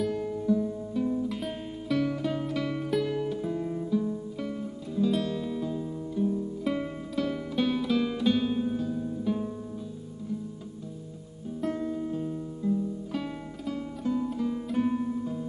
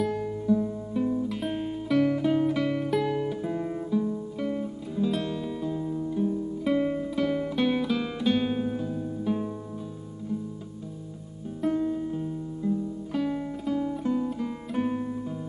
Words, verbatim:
(no speech)